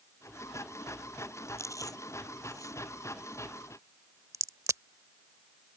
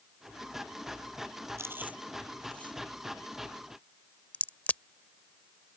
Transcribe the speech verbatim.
(no speech)